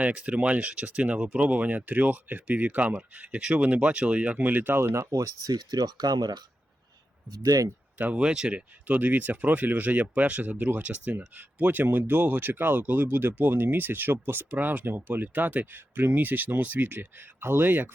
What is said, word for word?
Найекстремальніша частина випробування трьох еф пі ві-камер. Якщо ви не бачили, як ми літали на ось цих трьох камерах вдень та ввечері, то дивіться, в профілі вже є перша та друга частина. Потім ми довго чекали, коли буде повний місяць, щоб по-справжньому політати при місячному світлі. Але як